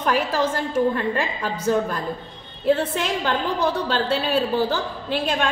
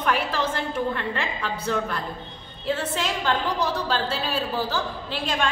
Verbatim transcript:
five thousand two hundred observed value. ಇದು same ಬರಲೂಬಹುದು ಬರ್ದೇನೂ ಇರಬಹುದು. ನಿಮಗೆ